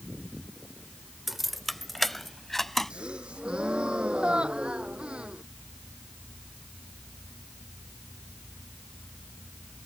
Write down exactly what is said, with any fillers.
(no speech)